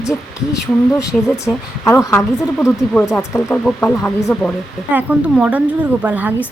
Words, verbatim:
যে কি সুন্দর সেজেছে, আরও হাগিজের উপর ধুতি পড়েছে। আজকালকার গোপাল হাগিজও পরে, এখন তো মডার্ন যুগের গোপাল হাগিজ